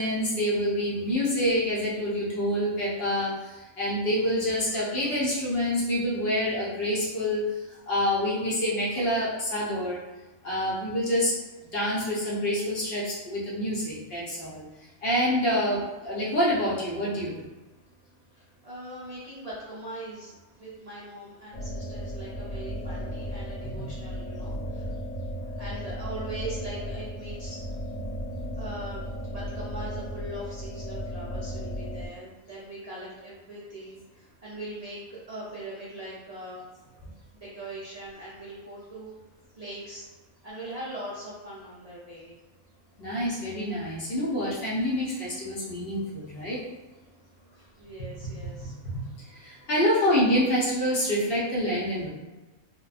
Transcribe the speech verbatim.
There will be music, as I told you, dhol, peppa, and they will just uh, play the instruments. We will wear a graceful, uh, we, we say mekhela sador. Uh, we will just dance with some graceful steps with the music. That's all. And uh, like, what about you? What do you do? Uh, making Batkama is with my mom and sister is like a very funny and a devotional, you know, and always like it means uh, Batkama is a full of seasonal flowers will be there that we collect everything and we'll make a pyramid like uh, decoration and we'll go to lakes and we'll have lots of fun on that day. Nice, very nice. You know what? Family makes festivals meaningful, right? Yes, yes. I love how Indian festivals reflect the land and